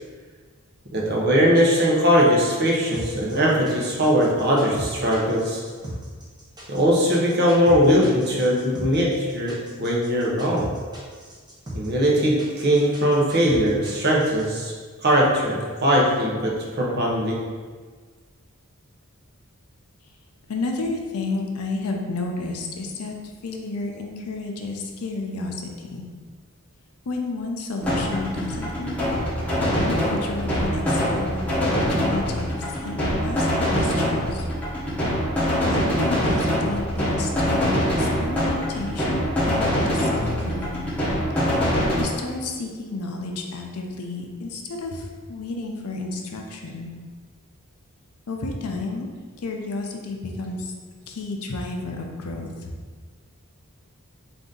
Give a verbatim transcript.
That awareness encourages patience and empathy toward others' struggles. You also become more willing to admit your, when you're wrong. Humility gained from failure strengthens character quietly but profoundly. Another thing I have noticed is that failure encourages curiosity. When one solution doesn't work, you gradually explore alternatives and ask questions. This experimentation and discovery. You start seeking knowledge actively instead of waiting for instruction. Over time, curiosity becomes a key driver of growth.